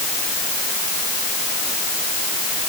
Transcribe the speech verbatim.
(no speech)